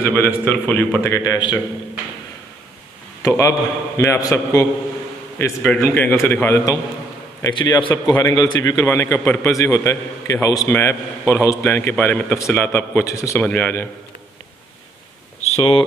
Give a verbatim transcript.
ज़बरदस्त और फुली ऊपर तक अटैच्ड है। तो अब मैं आप सबको इस बेडरूम के एंगल से दिखा देता हूँ। एक्चुअली आप सबको हर एंगल से व्यू करवाने का पर्पज़ ये होता है कि हाउस मैप और हाउस प्लान के बारे में तफसीलात आपको अच्छे से समझ में आ जाए। सो so,